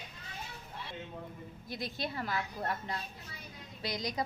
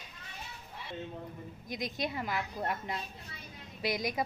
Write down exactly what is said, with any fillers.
ये देखिए हम आपको अपना बेले का